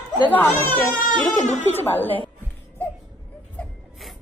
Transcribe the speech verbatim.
내가 안 할게. 이렇게 눕히지 말래.